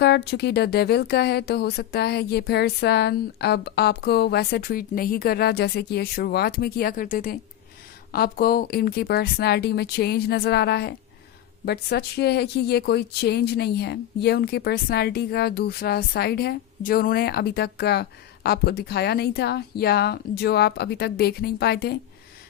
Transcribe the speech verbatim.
Card चूंकि the devil का है तो हो सकता है ये पर्सन अब आपको वैसे ट्रीट नहीं कर रहा जैसे कि ये शुरुआत में किया करते थे। आपको इनकी पर्सनालिटी में चेंज नज़र आ रहा है, बट सच ये है कि ये कोई चेंज नहीं है, ये उनकी पर्सनालिटी का दूसरा साइड है जो उन्होंने अभी तक आपको दिखाया नहीं था या जो आप अभी तक देख नहीं पाए थे।